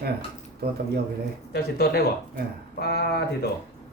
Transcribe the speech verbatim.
เออตัวตัวเดียวไปเลยเจ้าสิต้นได้บ่เออป้าที่โต